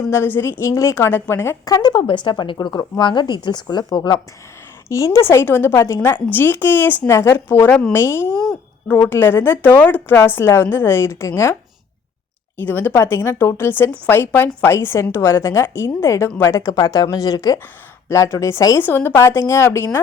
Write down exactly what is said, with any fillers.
இருந்தாலும் சரி எங்களே காண்டாக்ட் பண்ணுங்கள், கண்டிப்பாக பெஸ்ட்டாக பண்ணி கொடுக்குறோம். வாங்க டீட்டெயில்ஸ்குள்ளே போகலாம். இந்த சைட் வந்து பார்த்திங்கன்னா ஜிகேஎஸ் நகர் போகிற மெயின் ரோட்டில் இருந்து தேர்ட் கிராஸில் வந்து இருக்குங்க. இது வந்து பார்த்திங்கன்னா total send five point five cent வருதுங்க. இந்த இடம் வடக்கு பார்த்து அமைஞ்சிருக்கு. பிளாட்டோடைய சைஸ் வந்து பார்த்திங்க அப்படின்னா